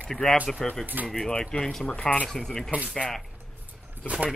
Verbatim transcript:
to grab the perfect movie, like doing some reconnaissance and then coming back. It's the point